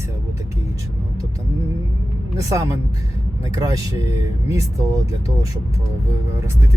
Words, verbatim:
або таке інше. Ну, тобто не саме найкраще місто для того, щоб виростити